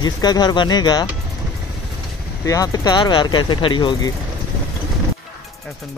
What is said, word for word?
जिसका घर बनेगा तो यहाँ पे कार वार कैसे खड़ी होगी।